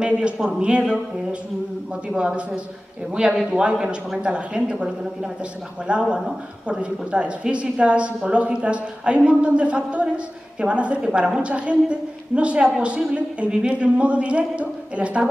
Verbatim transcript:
medios por miedo, que es un motivo a veces eh, muy habitual que nos comenta la gente, por el que no quiere meterse bajo el agua, ¿no? Por dificultades físicas, psicológicas. Hay un montón de factores que van a hacer que para mucha gente no sea posible el vivir de un modo directo, el estar